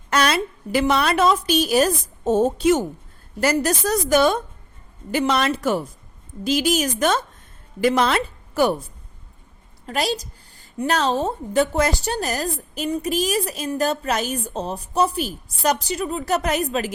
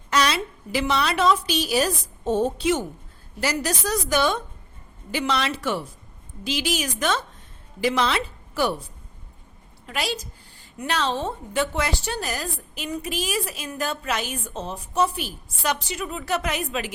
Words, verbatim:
and demand of T is O Q. Then this is the demand curve. D D is the demand curve. Right? Now the question is increase in the price of coffee. Substitute wood का price बढ़ गया.